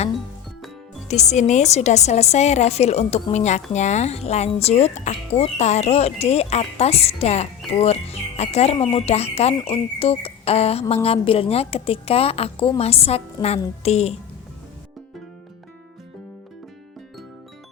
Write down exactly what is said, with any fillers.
Di sini sudah selesai refill untuk minyaknya. Lanjut aku taruh di atas dapur agar memudahkan untuk uh, mengambilnya ketika aku masak nanti.